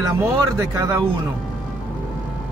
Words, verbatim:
El amor de cada uno.